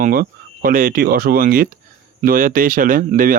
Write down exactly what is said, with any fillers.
অঙ্গ, ফলে এটি অশুভ ইঙ্গিত। দু হাজার তেইশ সালে দেবী